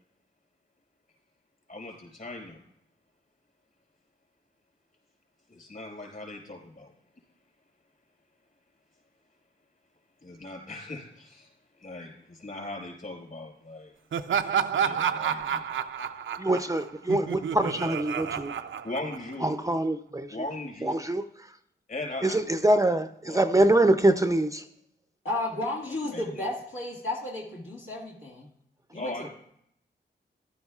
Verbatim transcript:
I went to China. It's not like how they talk about. It's not like it's not how they talk about. Like you went to you went, what part of China did you go to? Guangzhou. Hong Kong, Beijing, Guangzhou. And I, Isn't is that a is that Mandarin or Cantonese? Uh, Guangzhou is the best place. That's where they produce everything. You oh, went to,